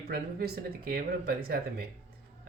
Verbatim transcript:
ఇప్పుడు అనుభవిస్తున్నది కేవలం పది శాతమే.